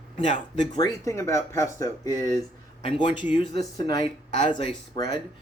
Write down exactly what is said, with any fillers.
Now, the great thing about pesto is I'm going to use this tonight as a spread.